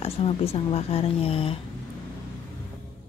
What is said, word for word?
sama pisang bakarnya.